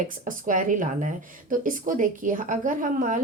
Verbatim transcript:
X square ही लाना है। तो इसको देखिए, अगर हम मान